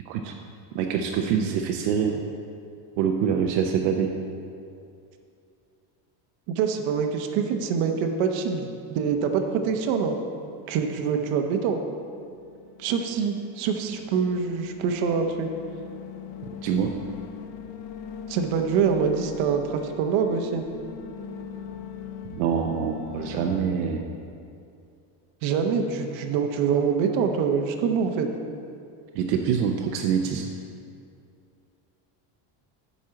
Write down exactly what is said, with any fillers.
Écoute, Michael Scofield s'est fait serrer, hein. Pour le coup, il a réussi à s'évader. Gars, c'est pas Michael Scofield, c'est Michael Patchill. Et t'as pas de protection, là. Tu, tu vas, tu vas béton. Sauf si, sauf si je peux, je peux changer un truc. Dis-moi. C'est le bas de jouer, on m'a dit que c'était un trafiquant de drogue aussi. Non, jamais. Jamais, tu, tu, donc tu veux vraiment béton, toi, jusqu'au bout, en fait. Il était plus dans le proxénétisme.